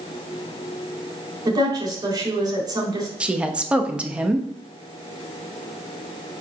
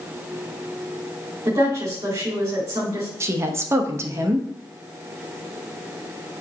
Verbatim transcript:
The Duchess, though she was at some distance, she had spoken to him.